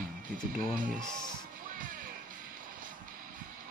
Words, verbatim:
Gitu doang guys.